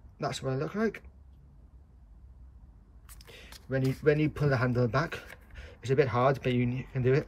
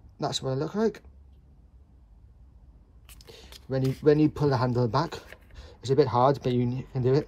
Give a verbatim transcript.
That's what it looks like. When you when you pull the handle back, it's a bit hard, but you can do it.